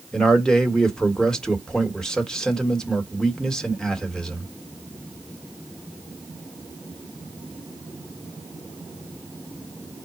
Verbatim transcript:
In our day, we have progressed to a point where such sentiments mark weakness and atavism.